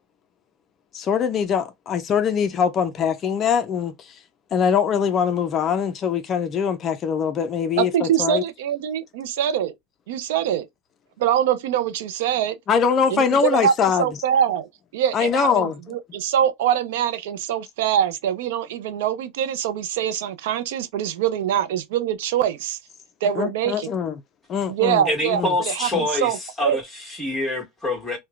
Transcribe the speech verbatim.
sort of need to, I sort of need help unpacking that, and and I don't really want to move on until we kind of do unpack it a little bit, maybe, I if think you that's all said right. it, Andy. You said it. You said it. But I don't know if you know what you said. I don't know if I know what I said. So fast. Yeah, I know. It's so automatic and so fast that we don't even know we did it. So we say it's unconscious, but it's really not. It's really a choice that we're making. Mm-mm. Mm-mm. Yeah, An yeah, impulse choice so out of fear program.